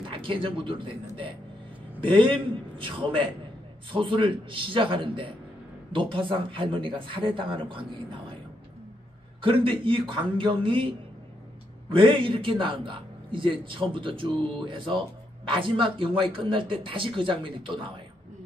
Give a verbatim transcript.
다 개정 구조로 돼 있는데 맨 처음에 소설을 시작하는데 노파상 할머니가 살해당하는 광경이 나와요. 그런데 이 광경이 왜 이렇게 나은가? 이제 처음부터 쭉 해서 마지막 영화가 끝날 때 다시 그 장면이 또 나와요.